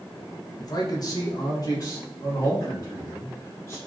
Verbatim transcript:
If I could see objects unaltered through them,